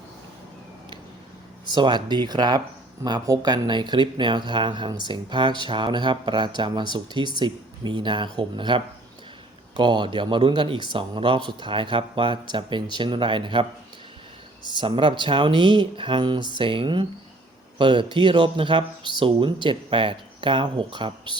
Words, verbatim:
สวัสดีครับมาพบกันในคลิปแนวทางหางเสียงภาคเช้านะครับประจำวันศุกร์ที่สิบมีนาคมนะครับก็เดี๋ยวมาลุ้นกันอีกสองรอบสุดท้ายครับว่าจะเป็นเช่นไรนะครับสำหรับเช้านี้หางเสียงเปิดที่ลบนะครับศูนย์ เจ็ด แปด เก้า หกครับ